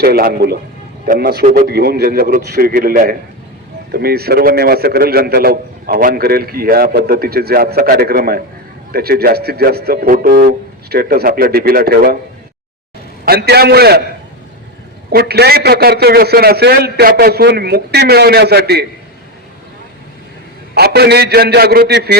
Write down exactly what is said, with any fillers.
लहान मुलं त्यांना सोबत घेऊन जनजागृती सुरू केलेली आहे। तर मी सर्व नेवासा करेल, जनतेला आवाहन करेल की ह्या पद्धतीचे जे आजचा कार्यक्रम आहे त्याचे जास्तीत जास्त फोटो स्टेटस आपल्या डीपीला ठेवा आणि त्यामुळे कुठल्याही प्रकारचं व्यसन असेल त्यापासून मुक्ती मिळवण्यासाठी आपण ही जनजागृती